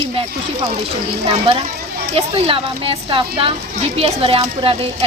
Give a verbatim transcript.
ਮੈਂ ਖੁਸ਼ੀ ਫਾਊਂਡੇਸ਼ਨ ਦੀ ਮੈਂਬਰ ਹਾਂ। ਇਸ ਤੋਂ ਇਲਾਵਾ ਮੈਂ ਸਟਾਫ ਦਾ ਜੀ ਪੀ ਐਸ ਵਰਿਆਮਪੁਰਾ ਦੇ